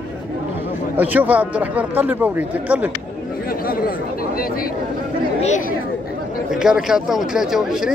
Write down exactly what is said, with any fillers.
شوف يا عبد الرحمن قلب وليدي قلب. قال لك عطاو ثلاثة وعشرين.